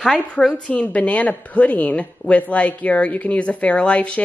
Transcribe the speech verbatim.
high protein banana pudding with like your, you can use a Fairlife shake.